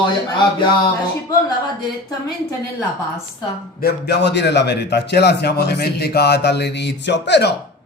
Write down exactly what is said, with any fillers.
Abbiamo... La cipolla va direttamente nella pasta. Dobbiamo dire la verità, ce la siamo oh, dimenticata sì. all'inizio, però